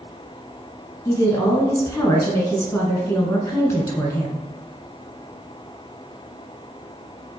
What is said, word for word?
He did all in his power to make his father feel more kindly toward him.